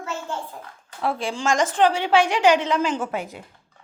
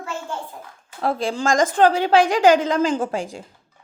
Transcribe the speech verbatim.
Okay, मला strawberry पाहिजे, डॅडीला mango पाहिजे.